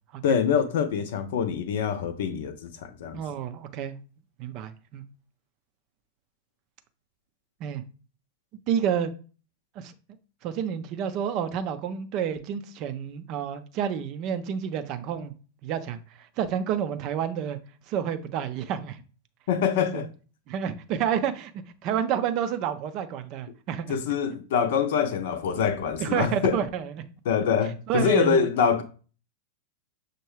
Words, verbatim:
对，没有特别强迫你一定要合并你的资产这样子。哦，OK，明白。嗯，哎，第一个，呃，首首先你提到说，哦，她老公对金钱，呃，家里面经济的掌控比较强，这好像跟我们台湾的社会不大一样，哎，是不是？对啊，因为台湾大部分都是老婆在管的。就是老公赚钱，老婆在管，是吗？对对，对对，可是有所以的老